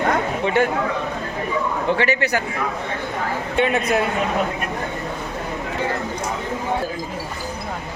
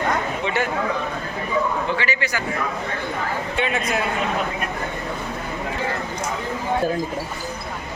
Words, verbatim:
photo ఒకటే pay sir చూడండి ఒకసారి